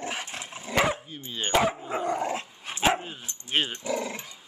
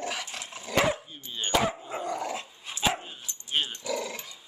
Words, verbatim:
Give me that. Give me that.